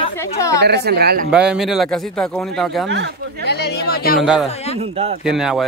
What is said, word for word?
Es de Resembrala. Vaya, mire la casita, cómo bonita va quedando. Inundada. Tiene agua.